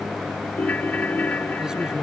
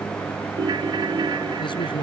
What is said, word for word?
This was